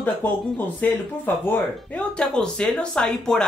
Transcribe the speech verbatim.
com algum conselho, por favor? Eu te aconselho a sair por